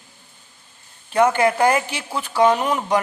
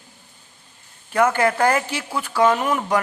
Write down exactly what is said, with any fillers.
क्या कहता है कि कुछ कानून बना